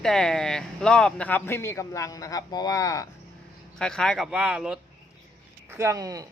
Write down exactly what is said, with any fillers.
แต่รอบนะครับไม่มีกำลังนะครับเพราะว่าคล้ายๆกับว่ารถเครื่อง